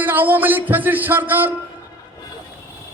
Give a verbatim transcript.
Awami League fascist Sarkar